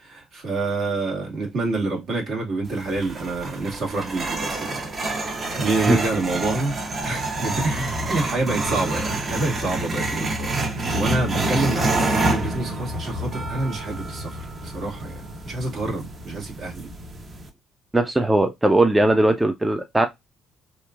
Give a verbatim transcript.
فنتمنى اللي ربنا يكرمك ببنت الحلال، انا نفسي افرح بيك بس يعني. خلينا نرجع لموضوعنا. الحياه بقت صعبه يعني، الحياه بقت صعبه بقت مش وانا بتكلم معاك في بيزنس خاص عشان خاطر انا مش حابب السفر بصراحه يعني، مش عايز اتغرب، مش عايز اسيب اهلي. نفس الحوار. طب قول لي، انا دلوقتي قلت لك